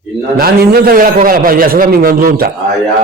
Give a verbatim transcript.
ನಾನು ಇನ್ನೊಂದು ಹೇಳಕ್ ಹೋಗಲ್ಲಪ್ಪ ಯಶೋದಮ್ಮಿ ಒಂದು ಅಂತ.